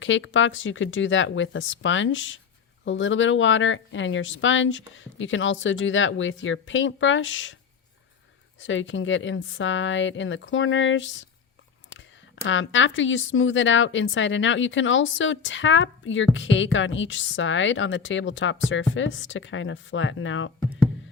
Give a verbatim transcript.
cake box, you could do that with a sponge, a little bit of water and your sponge. You can also do that with your paintbrush, so you can get inside in the corners. Um, after you smooth it out inside and out, you can also tap your cake on each side on the tabletop surface to kind of flatten out